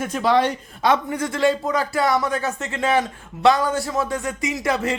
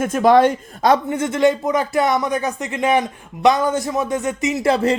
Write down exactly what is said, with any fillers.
ভাই আপনি যদি এই প্রোডাক্টটা আমাদের কাছ থেকে নেন বাংলাদেশের মধ্যে যে তিনটা